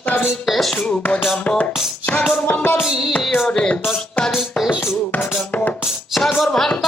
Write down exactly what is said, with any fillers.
তারিখে শুভ জন্ম সাগর ভান্ডারী ওরে দশ তারিখে শুভ জন্ম সাগর ভান্ডারী।